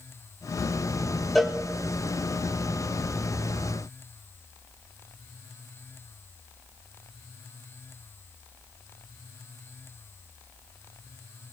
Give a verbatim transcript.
(no speech)